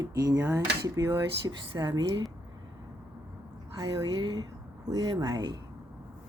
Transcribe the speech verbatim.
이십이년 십이월 십삼일 화요일 후에 마이.